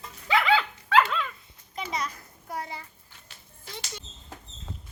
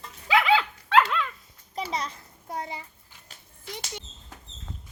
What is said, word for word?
കണ്ടോ കോര